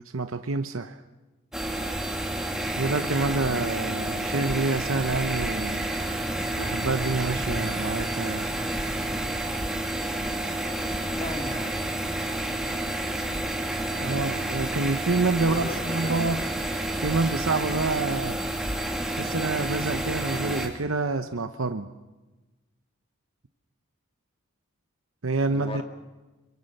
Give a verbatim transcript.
اسمها تقييم صحي. دلوقتي مدى الشيء اللي هي سهلة يعني بدي ماشي لكن في مادة بقى في مادة صعبة بقى بس أنا بزهق فيها من غير أذاكرها اسمها فارما. فهي المادة